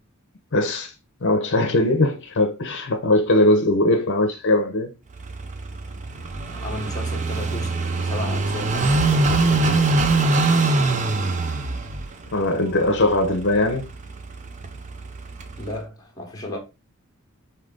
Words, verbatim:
بس ما عملتش حاجة كده. عملت كذا جزء ووقف ما عملتش حاجة بعدين. عمل مسلسل كده جزء سبع أجزاء. آه، أنت أشرف عبد الباقي يعني؟ لا، ما فيش لا.